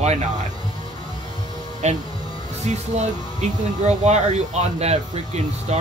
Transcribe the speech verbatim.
Why not? And Sea Slug, Inkling Girl, why are you on that freaking Star